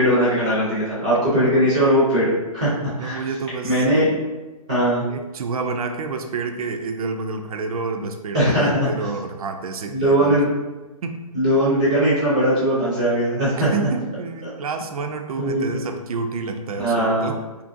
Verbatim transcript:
पेड़ बना के खड़ा कर दिया था, आपको पेड़ के नीचे और वो पेड़। मुझे तो बस मैंने हाँ एक चूहा बना के बस पेड़ के अगल बगल खड़े रहो और बस पेड़ को देखते रहो और हाथ ऐसे किया लोगों ने करो। लोगों ने देखा नहीं इतना बड़ा चूहा कहाँ से आ गया। क्लास वन और टू में तो सब क्यूट ही लगता है उस वक्त हाँ तो।